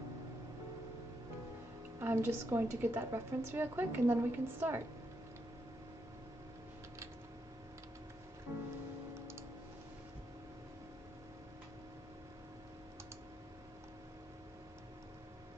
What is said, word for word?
I'm just going to get that reference real quick and then we can start.